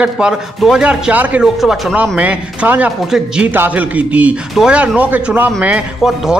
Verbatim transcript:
पर दो हज़ार चार के लोकसभा चुनाव में शाहजहांपुर से जीत हासिल की थी। दो हज़ार नौ के चुनाव में और